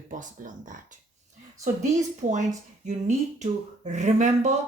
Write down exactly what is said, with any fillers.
possible on that. So these points you need to remember